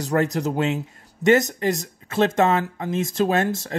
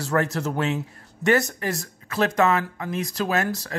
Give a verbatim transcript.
right to the wing. This is clipped on on these two ends.